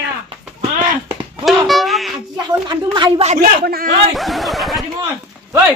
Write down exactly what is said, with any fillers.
Aji ahon andu mai ba dia kona. Hei,